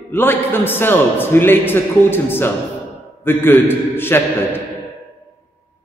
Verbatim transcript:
like themselves, who later called himself the Good Shepherd.